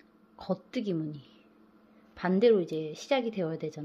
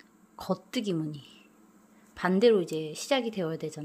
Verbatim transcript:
겉뜨기 무늬. 반대로 이제 시작이 되어야 되잖아.